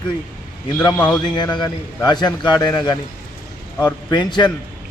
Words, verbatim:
Indiramma housing అయినా కానీ ration card అయినా కానీ ఆర్ పెన్షన్